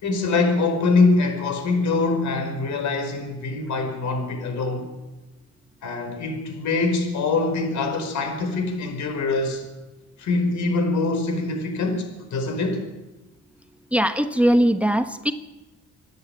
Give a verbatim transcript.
It's like opening a cosmic door and realizing we might not be alone. And it makes all the other scientific endeavors feel even more significant, doesn't it? Yeah, it really does.